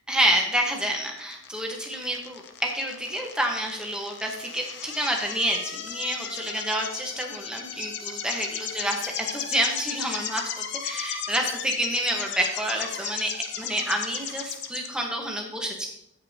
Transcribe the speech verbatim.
হ্যাঁ, দেখা যায় না। তো এটা ছিল মিরপুর এক এর ওদিকে। তো আমি আসলে ওর কাছ থেকে ঠিকানাটা নিয়েছি। নিয়ে হচ্ছে হলো গিয়ে যাওয়ার চেষ্টা করলাম। কিন্তু দেখা গেল যে রাস্তায় এত জ্যাম ছিল আমার মাঝপথে, রাস্তা থেকে নেমে আবার ব্যাক করা লাগছে। মানে এ মানে আমি জাস্ট দুই ঘন্টা ওখানে বসেছি।